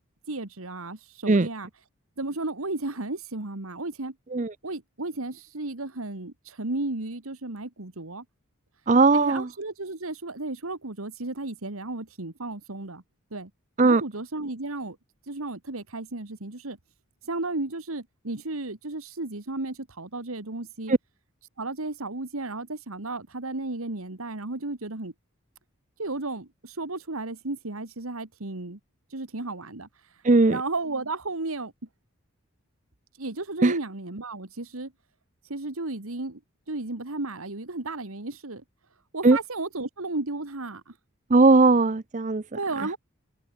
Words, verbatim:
戒指啊、手嗯。链啊，怎么说呢，我以前很喜欢买，我以前嗯。我以我以前是一个很沉迷于就是买古着。哎，然后哦。说到就是这里说了对，说到古着，其实它以前也让我挺放松的，对。买嗯。古着上一件让我就是让我特别开心的事情，就是相当于就是你去就是市集上面去淘到这些东西，嗯。淘到这些小物件，然后再想到它的那一个年代，然后就会觉得很就有种说不出来的欣喜，还其实还挺就是挺好玩的。嗯。然后我到后面也就是这一两年吧，我其实其实就已经就已经不太买了，有一个很大的原因是，我发嗯。现我总是弄丢它。哦，这样子对，然啊。后